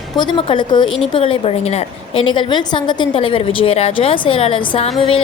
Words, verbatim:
பொதுமக்களுக்கு இனிப்புகளை வழங்கினார். இந்நிகழ்வில் சங்கத்தின் தலைவர் விஜயராஜா, செயலாளர் சாமுவேல்,